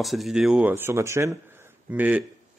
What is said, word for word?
cette vidéo sur notre chaîne, mais